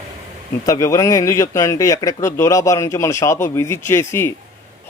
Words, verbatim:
ఇంత వివరంగా ఎందుకు చెప్తున్నానంటే ఎక్కడెక్కడో దూరాభారం నుంచి మన షాపు విజిట్ చేసి